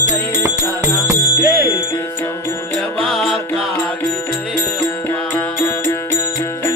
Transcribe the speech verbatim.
(no speech)